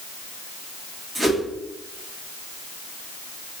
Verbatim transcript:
(no speech)